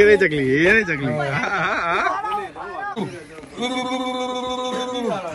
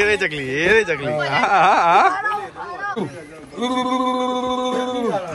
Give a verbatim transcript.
ये चकली ये चकली